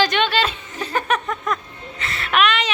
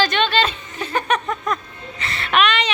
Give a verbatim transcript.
જો કરે